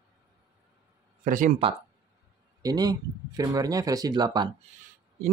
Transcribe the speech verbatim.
versi empat. Ini firmware-nya versi delapan. Ini